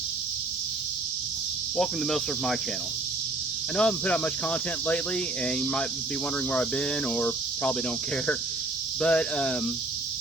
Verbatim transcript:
Welcome to Most of My channel. I know I haven't put out much content lately, and you might be wondering where I've been, or probably don't care. But um,